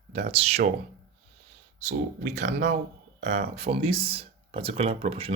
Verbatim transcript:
That's sure. So we can now, uh, from this particular proportional